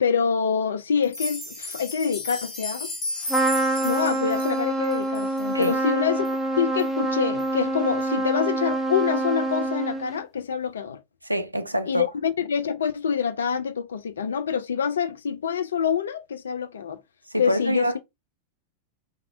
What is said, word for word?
Pero sí, es que es, hay que dedicarse, ¿ah? No, a cuidar la cara hay que dedicarse. Pero sí, una vez sí que escuché que es como si te vas a echar una sola cosa en la cara, que sea bloqueador. Sí, exacto. Y de repente te echas pues tu hidratante, tus cositas, ¿no? Pero si vas a, si puedes solo una, que sea bloqueador. Sí, Entonces, sí, yo, yo sí.